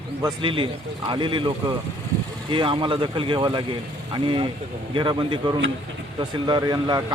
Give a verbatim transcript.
बसलेली आलेली लोक ही आम्हाला दखल घ्यावं लागेल आणि घेराबंदी करून तहसीलदार यांना